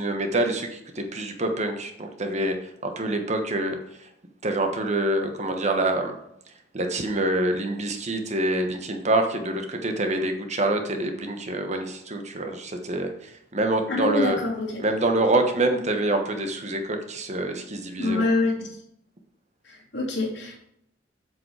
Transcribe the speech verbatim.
Le métal, ceux qui écoutaient plus du pop-punk. Donc t'avais un peu l'époque, euh, t'avais un peu le, comment dire, la, la team euh, Limp Bizkit et Linkin Park, et de l'autre côté t'avais les Good Charlotte et les Blink euh, one eighty-two, tu vois. C'était même en- dans Ah oui, le, d'accord, ok. même dans le rock même, t'avais un peu des sous-écoles qui se, qui se divisaient. Ouais, Ouais. ouais. Ok.